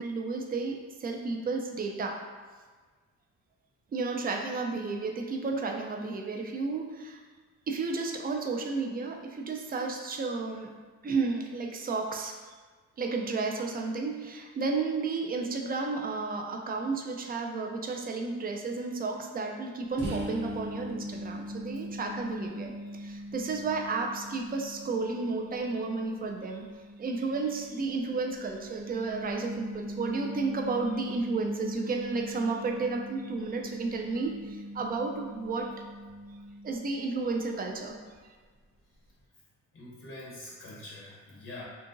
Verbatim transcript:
do is they sell people's data, you know, tracking our behavior. They keep on tracking our behavior. If you if you just on social media, if you just search um, like socks, like a dress or something, then the Instagram uh, accounts which have uh, which are selling dresses and socks, that will keep on popping up on your Instagram, so they track our behavior. This is why apps keep us scrolling, more time, more money for them. Influence, the influence culture, the rise of influence. What do you think about the influences? You can like sum up it in up to two minutes. You can tell me about what is the influencer culture. Influence culture. Yeah.